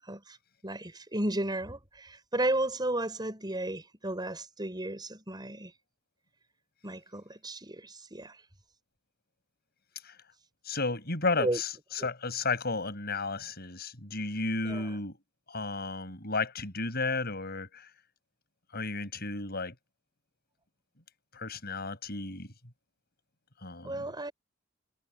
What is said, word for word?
of life in general. But I also was a T A the last two years of my my college years. Yeah. So you brought up s- psy- a psychoanalysis. Do you um like to do that, or are you into like personality? Um, Well, I